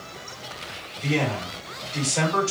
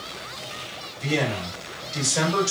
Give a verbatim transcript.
Vienna, December